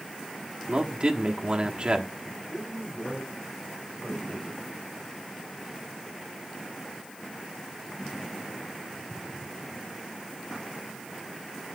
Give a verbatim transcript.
Love did make one abject.